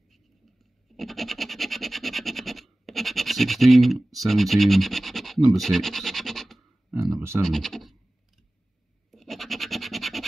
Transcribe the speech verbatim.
sixteen, seventeen, number six, and number seven.